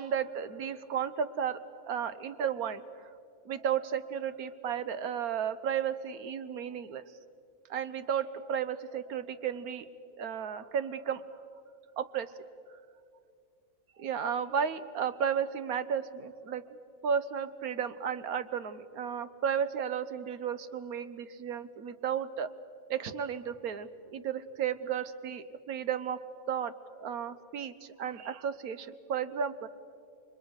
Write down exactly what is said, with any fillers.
that these concepts are uh, intertwined. Without security, pri- uh, privacy is meaningless, and without privacy, security can be uh, can become oppressive. Yeah, uh, why uh, privacy matters means like personal freedom and autonomy. Uh, privacy allows individuals to make decisions without uh, external interference. It safeguards the freedom of thought, uh, speech, and association. For example,